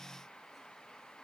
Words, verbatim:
(no speech)